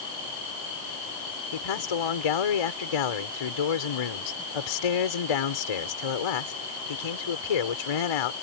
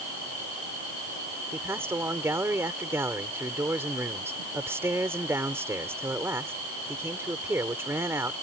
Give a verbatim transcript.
We passed along gallery after gallery, through doors and rooms, upstairs and downstairs, till at last he came to a pier which ran out